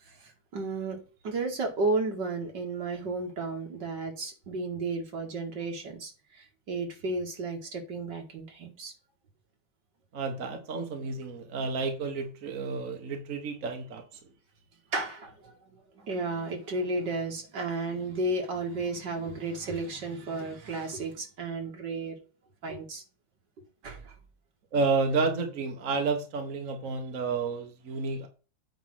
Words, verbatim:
Mm, there's an old one in my hometown that's been there for generations. It feels like stepping back in times. Uh, that sounds amazing, uh, like a liter- uh, literary time capsule. Yeah, it really does. And they always have a great selection for classics and rare finds. Uh, that's a dream. I love stumbling upon those unique